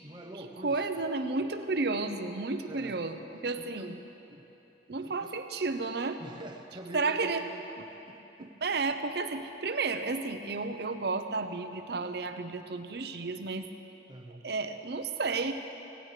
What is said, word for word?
Que loucura? coisa, né, muito curioso, muito Hã. curioso, porque, assim, não faz sentido, né. Tipo, Também será que não. ele é, porque, assim, primeiro, assim, eu eu gosto da Bíblia e tal, eu leio a Bíblia todos os dias, mas, Aham. eh, não sei.